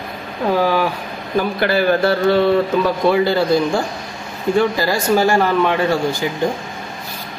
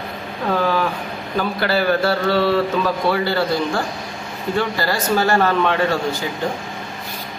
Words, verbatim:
ನಮ್ಮ ಕಡೆ ವೆದರು ತುಂಬ ಕೋಲ್ಡ್ ಇರೋದ್ರಿಂದ ಇದು ಟೆರೆಸ್ ಮೇಲೆ ನಾನು ಮಾಡಿರೋದು ಶೆಡ್ಡು.